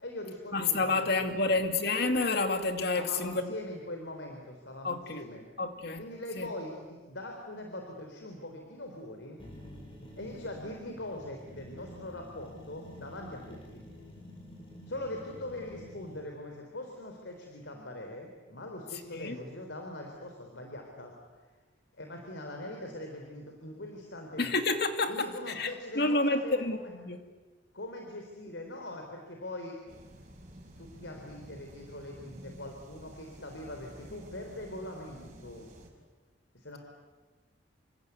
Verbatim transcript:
E io rispondo... Ma stavate ancora insieme o eravate già ex in quel... insieme in quel momento, stavamo ok, insieme. Ok, quindi lei sì. Poi da alcune battute uscì un pochettino fuori e iniziò a dirmi cose del nostro rapporto davanti a tutti. Solo che tu dovevi rispondere come se fosse uno sketch di cabaret, ma allo stesso tempo io davo una risposta sbagliata. E Martina, la mia vita sarebbe in, in quell'istante non lo mettere in dubbio. Come gestire? No, è perché poi tutti a ridere dietro le quinte, qualcuno che sapeva, perché tu per regolamento se la...